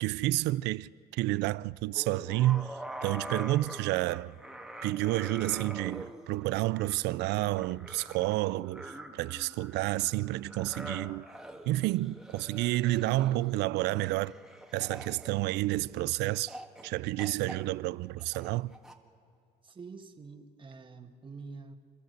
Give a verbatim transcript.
difícil ter que lidar com tudo sozinho. Então eu te pergunto, tu já pediu ajuda assim de procurar um profissional, um psicólogo para te escutar assim, para te conseguir, enfim, conseguir lidar um pouco, elaborar melhor essa questão aí desse processo? Já pedisse ajuda para algum profissional? Sim, sim. É, minha